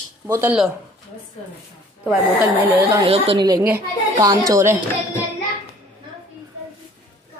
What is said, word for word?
बोतल लो तो भाई बोतल मैं ले लेता हूँ, ये लोग तो नहीं लेंगे, काम चोर है।